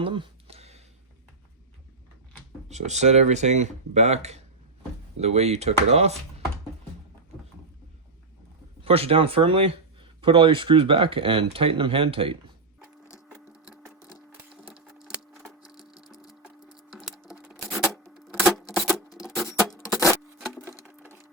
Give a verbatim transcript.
them. So set everything back the way you took it off. Push it down firmly, put all your screws back, and tighten them hand tight.